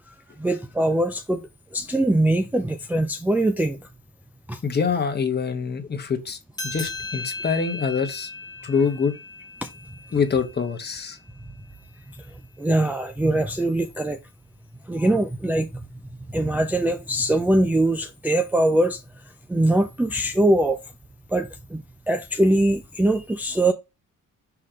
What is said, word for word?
with powers could still make a difference. What do you think? Yeah, even if it's just inspiring others to do good without powers. Yeah, you're absolutely correct. You know, like imagine if someone used their powers not to show off, but actually, you know, to serve